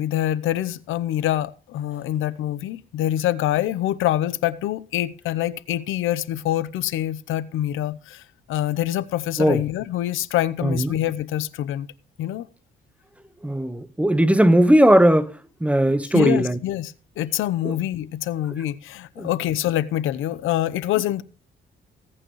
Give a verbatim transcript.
There, there is a Mira uh, in that movie. There is a guy who travels back to eight, uh, like eighty years before to save that Mira. Uh, there is a professor Oh, here who is trying to um, misbehave with a student. You know? oh, oh, it is a movie or a uh, Yes, storyline? yes. It's a movie. It's a movie. Okay, so let me tell you. Uh, it was in